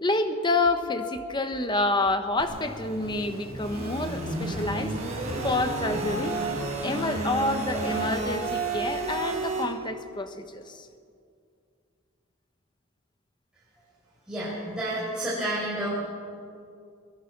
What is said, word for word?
Like the physical uh, hospital may become more specialized for surgery, emer- or the emergency care and the complex procedures. Yeah, that's a kind of